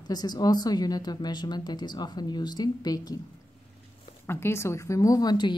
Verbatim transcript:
This is also a unit of measurement that is often used in baking. Okay, so if we move on to